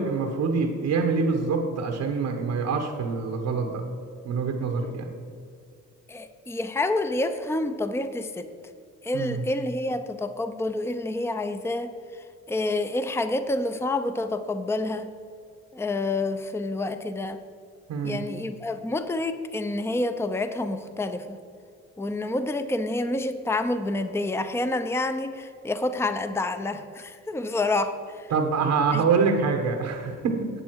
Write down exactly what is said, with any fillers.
المفروض يب يعمل إيه بالضبط عشان ما ما يقعش في الغلط ده من وجهة نظرِك يعني؟ يحاول يفهم طبيعة الست، إيه ال إيه إمم. اللي هي تتقبّله، إيه اللي هي عايزاه، آآ إيه الحاجات اللي صعب تتقبّلها آآ في الوقت ده، يعني إمم. يبقى مُدرِك إن هي طبيعتها مختلفة، وإنه مُدرِك إن هي مش التعامل بنديّة، أحيانًا يعني ياخدها على قد عقلها بصراحة. طب ه ماشي. هاقول لِك حاجة